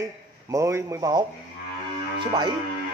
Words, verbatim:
mười, mười một, số bảy.